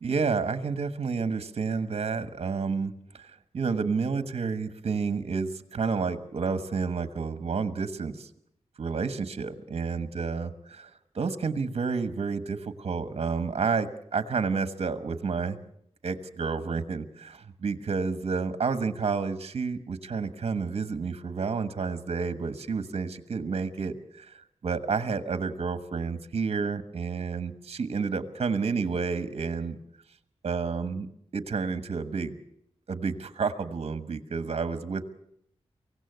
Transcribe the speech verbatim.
Yeah, I can definitely understand that. Um, you know, the military thing is kind of like what I was saying, like a long distance relationship, and uh, those can be very, very difficult. Um, I I kind of messed up with my ex girlfriend because uh, I was in college. She was trying to come and visit me for Valentine's Day, but she was saying she couldn't make it. But I had other girlfriends here, and she ended up coming anyway, and um, it turned into a big a big problem because I was with